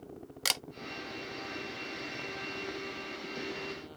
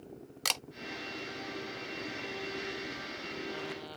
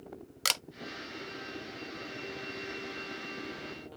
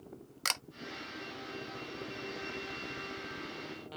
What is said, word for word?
(no speech)